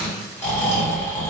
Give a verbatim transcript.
(no speech)